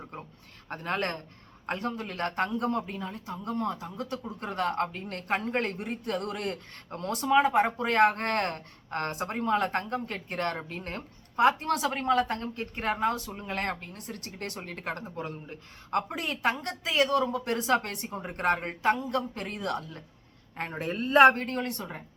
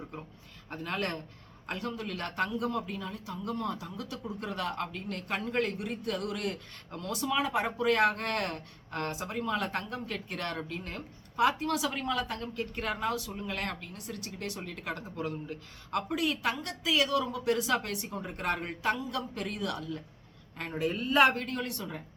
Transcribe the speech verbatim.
இருக்கிறோம். அதனால அல்ஹம்துலில்லாஹ் தங்கம் அப்படின்னாலே தங்கமா தங்கத்தை கொடுக்கறதா அப்படின்னு கண்களை விரித்து அது ஒரு மோசமான பரப்புரையாக சபரிமாலா தங்கம் கேட்கிறார் அப்படின்னு பாத்திமா சபரிமாலா தங்கம் கேட்கிறார்னா சொல்லுங்களேன் அப்படின்னு சிரிச்சுக்கிட்டே சொல்லிட்டு கடந்து போறது உண்டு. அப்படி தங்கத்தை ஏதோ ரொம்ப பெருசா பேசி கொண்டிருக்கிறார்கள். தங்கம் பெரிது அல்ல. நான் என்னோட எல்லா வீடியோலையும் சொல்றேன்,